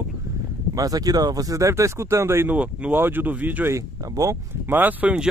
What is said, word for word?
Mas aqui, ó, vocês devem estar escutando aí no, no áudio do vídeo aí, tá bom? Mas foi um dia